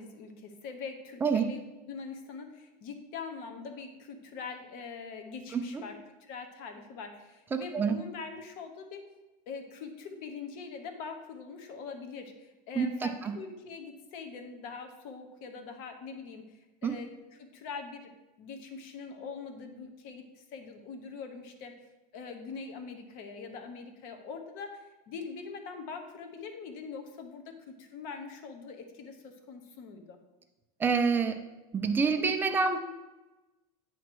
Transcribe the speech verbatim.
ülkesi ve Türkiye Evet. ile Yunanistan'ın ciddi anlamda bir kültürel, eee, Hı geçmişi hı. var, kültürel tarihi var Çok ve doğru. bunun vermiş olduğu bir, eee, kültür bilinciyle de bağ kurulmuş olabilir. Eee, farklı Mutlaka. bir ülkeye gitseydin, daha soğuk ya da daha, ne bileyim, Hı hı. eee, kültürel bir geçmişinin olmadığı bir ülkeye gitseydin, uyduruyorum, işte, eee, Güney Amerika'ya ya da Amerika'ya, orada da dil bilmeden bağ kurabilir miydin yoksa burada kültürün vermiş olduğu etki de söz konusu muydu? Eee, bir dil bilmeden